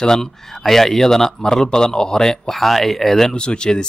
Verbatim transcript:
shirkadan ayaa iyadana marar badan oo hore waxa ay eedan u soo jeedisay